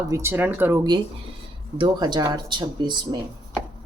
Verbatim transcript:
विचरण करोगे दो हज़ार छब्बीस में।